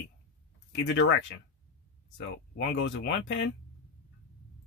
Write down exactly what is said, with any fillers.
either direction. So one goes in one pin,